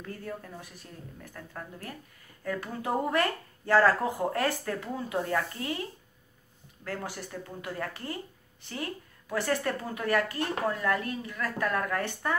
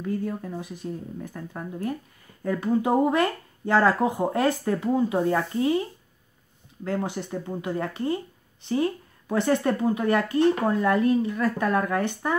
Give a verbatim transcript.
vídeo, que no sé si me está entrando bien, el punto V, y ahora cojo este punto de aquí, vemos este punto de aquí, ¿sí? Pues este punto de aquí, con la línea recta larga esta,